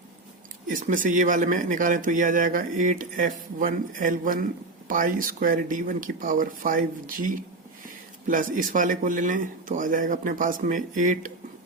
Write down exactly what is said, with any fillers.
इसमें से ये वाले में निकालें तो ये आ जाएगा eight F one L one pi square D one की पावर फाइव जी, प्लस इस वाले को ले लें तो आ जाएगा अपने पास में एट